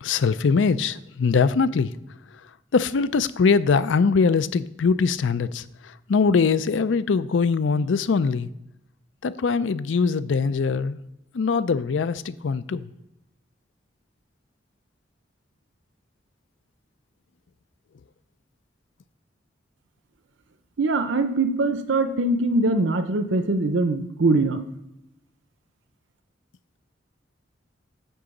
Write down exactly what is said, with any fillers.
Self image, definitely. The filters create the unrealistic beauty standards. Nowadays, every two going on this only. That time it gives a danger, not the realistic one too. Yeah, and people start thinking their natural faces isn't good enough.